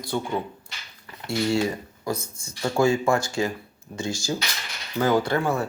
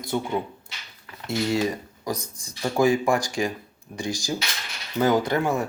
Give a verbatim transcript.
цукру і ось такої пачки дріжджів ми отримали